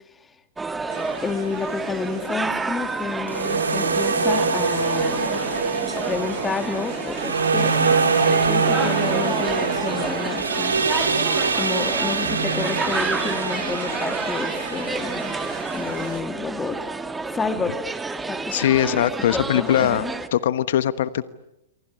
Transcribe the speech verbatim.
Eh, la protagonista es como que se empieza a, a preguntar, ¿no? ¿Qué, qué es realmente la acción? Como, no sé si te acuerdas que ella tiene un montón de partes, eh, robot, cyborg, partes Sí, exacto. Esa película cyborg. toca mucho esa parte